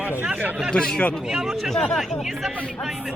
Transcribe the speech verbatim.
Do światła. Biało-czerwona i nie zapominajmy